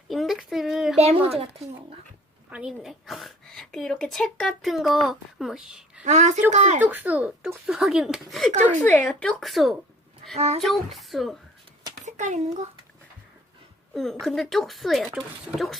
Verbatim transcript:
인덱스를 메모지 같은 건가? 아니네. 그 이렇게 책 같은 거 뭐 아 색깔 쪽수 쪽수 확인 쪽수예요. 쪽수. 아 쪽수. 색깔 있는 거? 응. 근데 쪽수예요. 쪽수 쪽수.